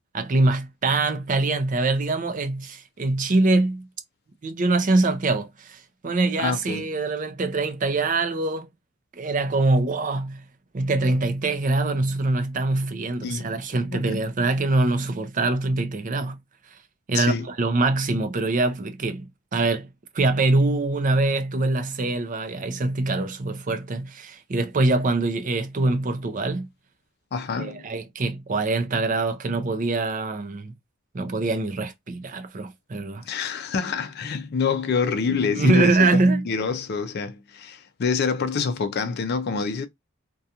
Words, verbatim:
a climas tan calientes. A ver, digamos, en, en Chile, yo, yo nací en Santiago. Bueno, ya Ah, ok. hace de repente treinta y algo, era como, wow, este treinta y tres grados, nosotros nos estábamos friendo. O sea, Y la gente de verdad que no nos soportaba los treinta y tres grados. Era lo, sí, lo máximo, pero ya de que, a ver, fui a Perú una vez, estuve en la selva, y ahí sentí calor súper fuerte. Y después ya cuando eh, estuve en Portugal, ajá. eh, hay que cuarenta grados que no podía, mm, no podía ni respirar, bro, de verdad. No, qué horrible, sí debe ser asqueroso, o sea, debe ser aparte sofocante, ¿no? Como dices.